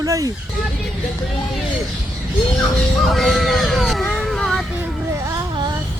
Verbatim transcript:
Kulay. Mga tigre ahas.